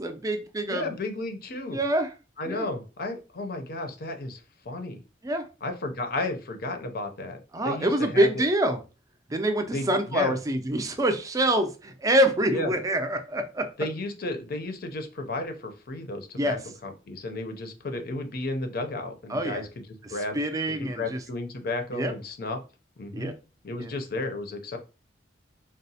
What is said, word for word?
The big, big, Yeah, uh, Big League Chew. yeah, I yeah, know. I oh my gosh, that is funny. yeah. I forgot I had forgotten about that. They Uh, it used was a to big have it deal. Then they went to they sunflower yeah, seeds, and you saw shells yeah. everywhere. They used to they used to just provide it for free, those tobacco Yes. companies, and they would just put it it would be in the dugout, and the Oh, yeah. guys could just The grab they spitting could and grab just chewing tobacco and yep, snuff. Mhm. yep, It was yep. just there. It was accept